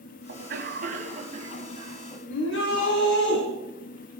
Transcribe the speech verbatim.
(no speech)